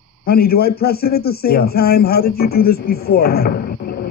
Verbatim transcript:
Honey, do I press it at the same yeah. time? How did you do this before, honey?